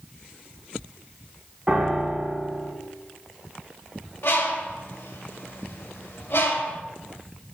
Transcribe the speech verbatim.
(no speech)